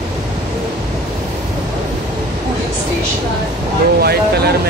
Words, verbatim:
वो white colour में